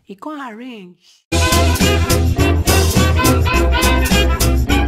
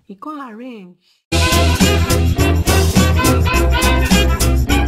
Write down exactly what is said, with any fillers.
He can't arrange.